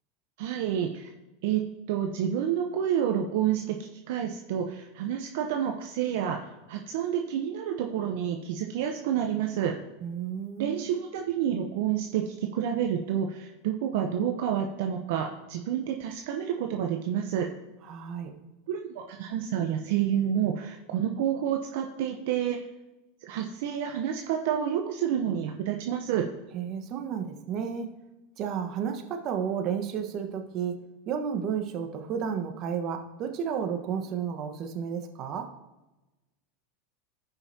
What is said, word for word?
はい。えっと、自分の声を録音して聞き返すと、話し方の癖や発音で気になるところに気づきやすくなります。うーん。練習のたびに録音して聞き比べると、どこがどう変わったのか、自分で確かめることができます。はい。プロのアナウンサーや声優も、この方法を使っていて、発声や話し方を良くするのに役立ちます。へえ、そうなんですね。じゃあ、話し方を練習するとき、読む文章と普段の会話、どちらを録音するのがおすすめですか？